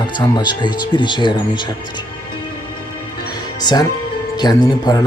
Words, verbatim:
başka hiçbir işe yaramayacaktır. Sen kendini paralar